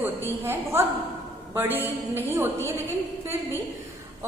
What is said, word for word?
होती हैं, बहुत बड़ी नहीं होती है लेकिन फिर भी